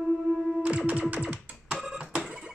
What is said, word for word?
(no speech)